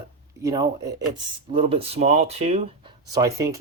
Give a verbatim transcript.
you know, it's a little bit small too. So I think